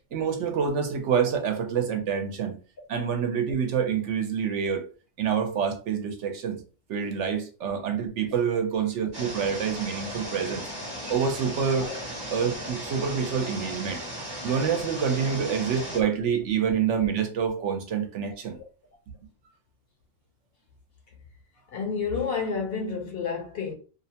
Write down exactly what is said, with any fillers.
Emotional closeness requires a effortless attention and vulnerability, which are increasingly rare in our fast paced distractions filled lives uh, until people uh, consciously prioritize meaningful presence over super, uh, superficial engagement. Loneliness will continue to exist quietly even in the midst of constant connection. And you know, I have been reflecting.